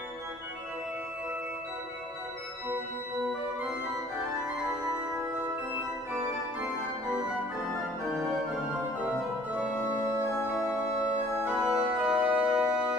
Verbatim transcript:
(no speech)